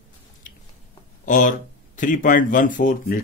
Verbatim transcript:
और three point one four Newton